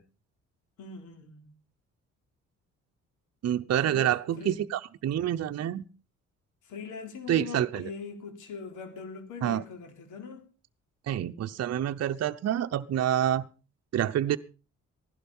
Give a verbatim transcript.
हुँ, हुँ, हुँ। उम, पर अगर आपको ओके। किसी कंपनी में जाना है फ्रीलांसिंग तो एक मतलब साल आप पहले। यही कुछ वेब डेवलपमेंट टाइप हाँ। का करते थे ना? नहीं, उस समय मैं करता था अपना ग्राफ़िक डि